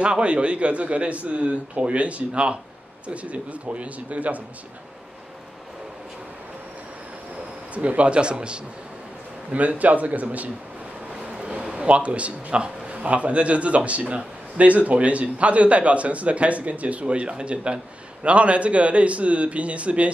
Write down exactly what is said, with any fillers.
它会有一个这个类似椭圆形哈，这个其实也不是椭圆形，这个叫什么形啊？这个不知道叫什么形，你们叫这个什么形？挖格形啊啊，反正就是这种形啊，类似椭圆形，它这个代表程式的开始跟结束而已啦，很简单。然后呢，这个类似平行四边